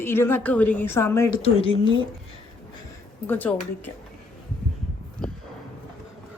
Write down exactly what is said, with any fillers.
ഇരുന്നൊക്കെ ഒരുങ്ങി സമയം എടുത്ത് ഒരുങ്ങി നമുക്ക് ചോദിക്കാം.